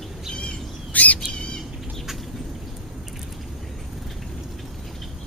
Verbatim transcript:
(no speech)